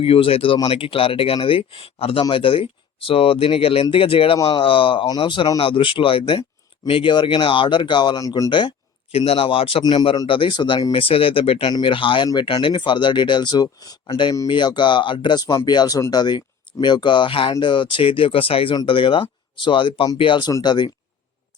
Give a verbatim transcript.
Use అవుతుందో మనకి క్లారిటీగా అనేది అర్థమవుతుంది. సో దీనికి లెంత్గా చేయడం అనవసరం నా దృష్టిలో అయితే. మీకు ఎవరికైనా ఆర్డర్ కావాలనుకుంటే కింద నా వాట్సాప్ నెంబర్ ఉంటుంది. సో దానికి మెసేజ్ అయితే పెట్టండి, మీరు హాయ్ అని పెట్టండి. నీ ఫర్దర్ డీటెయిల్స్ అంటే మీ యొక్క అడ్రస్ పంపించాల్సి ఉంటుంది, మీ యొక్క హ్యాండ్ చేతి యొక్క సైజ్ ఉంటుంది కదా, సో అది పంపించాల్సి ఉంటుంది.